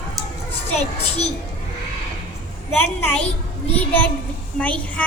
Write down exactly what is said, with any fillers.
stretchy. Then I kneaded with my hand.